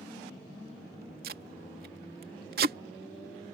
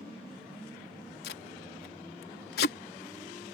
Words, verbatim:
(no speech)